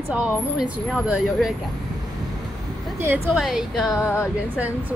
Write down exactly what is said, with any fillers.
一种莫名其妙的优越感。而且作为一个原生